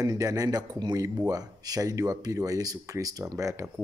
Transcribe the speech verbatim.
ndiye anaenda kumuibua shahidi wa pili wa Yesu Kristo ambaye atakuwa